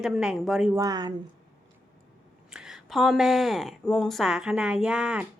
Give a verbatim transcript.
ตำแหน่งบริวารพ่อแม่วงศาคณาญาติ